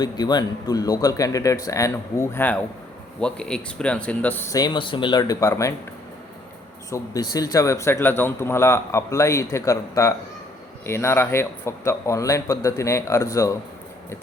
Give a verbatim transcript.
given to local candidates and who have work experience in the same similar department. So बिसिलच्या वेबसाईटला जाऊन तुम्हाला apply इथे करता येणार आहे. फक्त ऑनलाईन पद्धतीने अर्ज